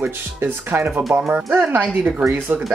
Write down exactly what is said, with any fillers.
which is kind of a bummer. Eh, ninety degrees, look at that.